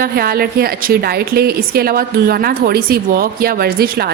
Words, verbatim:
ख्याल रखें, अच्छी डाइट लें। इसके अलावा रोज़ाना थोड़ी सी वॉक या वर्जिश